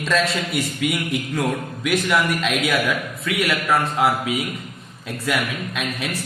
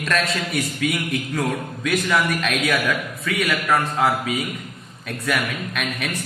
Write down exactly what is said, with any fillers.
interaction is being ignored based on the idea that free electrons are being examined and hence